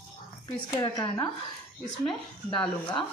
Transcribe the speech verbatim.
Piece के रखा है ना, इसमें डालूँगा।